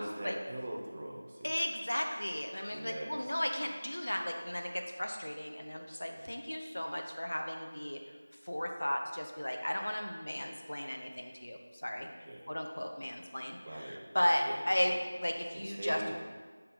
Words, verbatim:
It's that Like pillow throw, see? exactly, and I'm like, "Well, no, Yes. I can't do that," like, and then it gets frustrating, and I'm just like, "Thank you so much for having the forethought to just be like, I don't wanna mansplain anything to you, sorry, Yeah. quote, unquote, mansplain, Right, right, but yeah, yeah. I like, if It you stays just" with